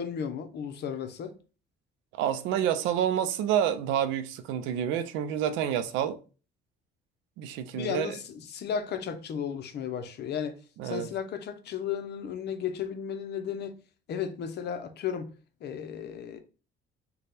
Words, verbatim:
Dönmüyor mu uluslararası? Aslında yasal olması da daha büyük sıkıntı gibi. Çünkü zaten yasal bir Bir anda şekilde. s- silah kaçakçılığı oluşmaya başlıyor. Yani sen Evet. silah kaçakçılığının önüne geçebilmenin nedeni, evet, mesela atıyorum, eee,